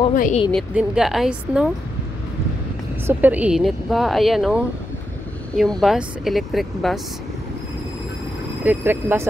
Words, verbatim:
Oh, mainit din guys, no? Super init ba? Ayan, oh. Yung bus, electric bus. Electric bus